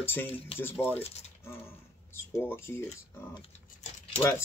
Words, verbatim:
thirteen, just bought it. Um, spoiled kids. Um, Rats